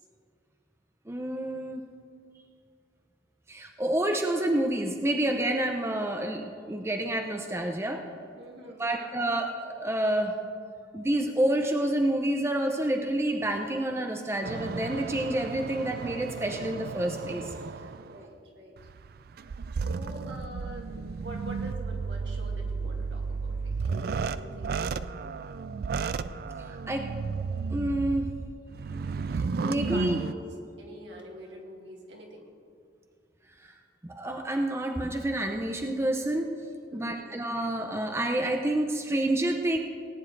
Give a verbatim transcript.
Mm, old shows and movies. Maybe again, I'm uh, getting at nostalgia, but Yeah. uh, uh, these old shows and movies are also literally banking on a nostalgia, but then they change everything that made it special in the first place. Right, right. So, uh, what what is one one show that you want to talk about? Like any anything? I mm, Any maybe cartoons, any animated movies, anything? uh, I'm not much of an animation person, but Mm-hmm. uh, uh, I I think Stranger Things